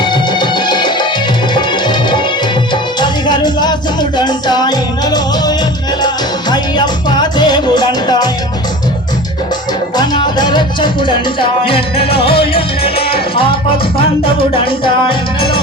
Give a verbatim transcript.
కలిగలులా సుతుడంట ఈనలో ఎన్నెల అయ్యప్ప దేవుడంట అనాథ రక్షకుడంట ఎన్నెలో ఎన్నెల ఆపద్బాంధవుడంట ఎన్నెలో